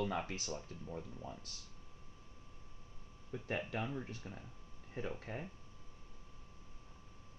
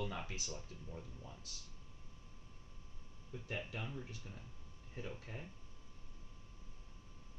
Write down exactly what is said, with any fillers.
will not be selected more than once. With that done, we're just going to hit OK.